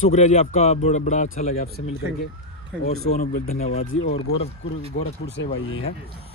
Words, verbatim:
शुक्रिया जी आपका, बड़ा बड़ा अच्छा लगा आपसे मिल करके। और सोनू धन्यवाद जी। और गोरखपुर गोरखपुर से भाई है।